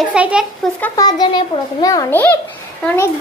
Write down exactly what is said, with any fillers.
excited fuchka খাওয়ার জন্য প্রথমে অনেক অনেক